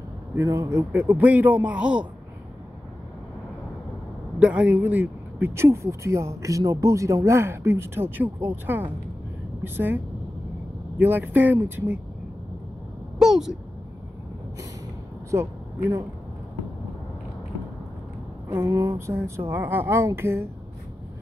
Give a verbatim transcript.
You know, it, it weighed on my heart that I didn't really be truthful to y'all, because you know Boosie don't lie. People should tell the truth all the time. You saying? You're like family to me, Boosie. So you know, you know what I'm saying. So I I, I don't care.